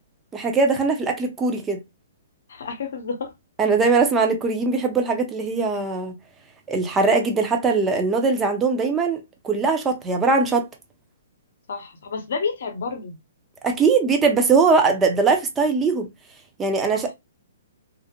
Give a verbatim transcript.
احنا كده دخلنا في الاكل الكوري كده. ايوه بالظبط. انا دايما اسمع ان الكوريين بيحبوا الحاجات اللي هي الحراقه جدا، حتى ال- النودلز عندهم دايما كلها شط، هي عباره عن شط. صح صح، بس ده بيتعب برضه. اكيد بيتعب، بس هو بقى ده, ده لايف ستايل ليهم. يعني انا ش...